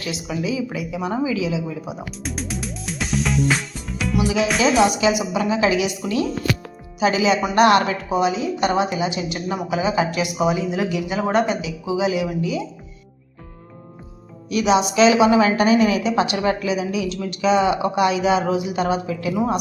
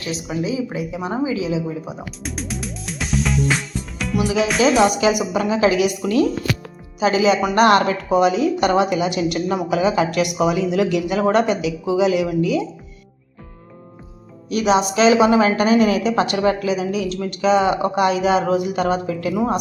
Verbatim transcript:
చేసుకోండి. ఇప్పుడైతే మనం వీడియోలోకి వెళ్ళిపోదాం. ముందుగా అయితే దోసకాయలు శుభ్రంగా కడిగేసుకుని తడి లేకుండా ఆరబెట్టుకోవాలి. తర్వాత ఇలా చిన్న చిన్న ముక్కలుగా కట్ చేసుకోవాలి. ఇందులో గింజలు కూడా పెద్ద ఎక్కువగా లేవండి. ఈ దోసకాయలు కొన్న వెంటనే నేనైతే పచ్చడి పెట్టలేదండి. ఇంచుమించుగా ఒక ఐదు ఆరు రోజుల తర్వాత పెట్టాను.